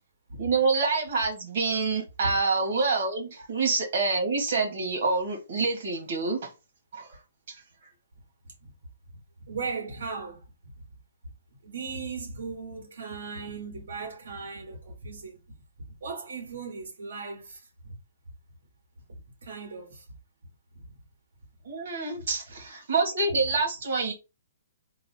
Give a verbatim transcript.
You know, life has been uh well rec- uh, recently or lately, though. When, how? This good kind, the bad kind, or confusing? What even is life kind of? Mm, mostly the last one.